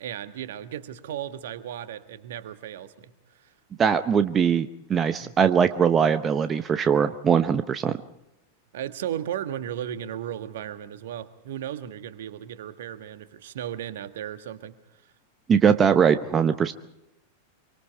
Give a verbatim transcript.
and, you know, it gets as cold as I want it. It never fails me. That would be nice. I like reliability for sure, one hundred percent. It's so important when you're living in a rural environment as well. Who knows when you're going to be able to get a repairman if you're snowed in out there or something. You got that right, one hundred percent.